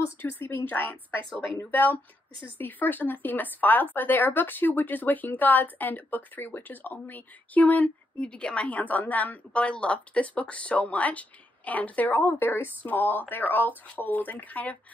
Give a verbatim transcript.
Also to Sleeping Giants by Sylvain Neuvel. This is the first in the Themis files, but they are book two, which is Waking Gods, and book three, which is Only Human. Need to get my hands on them, but I loved this book so much, and they're all very small. They're all told in kind of